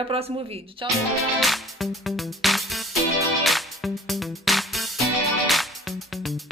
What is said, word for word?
Até o próximo vídeo. Tchau!